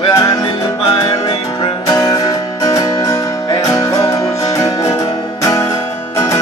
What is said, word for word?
Well, I knew my apron and the clothes she wore.